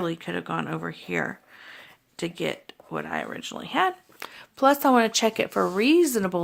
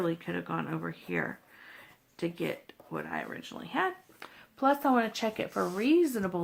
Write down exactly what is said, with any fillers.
really could have gone over here to get what I originally had. Plus, I want to check it for reasonable